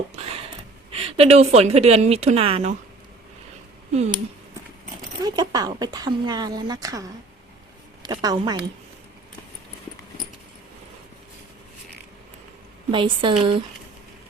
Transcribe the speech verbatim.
ฤดูฝนคือเดือนมิถุนาเนาะอืมได้กระเป๋าไปทำงานแล้วนะคะกระเป๋าใหม่ใบเซอร์